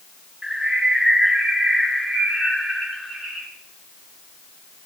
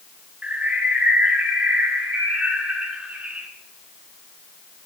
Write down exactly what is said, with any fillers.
(no speech)